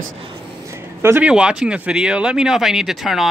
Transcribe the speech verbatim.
Those of you watching this video, let me know if I need to turn on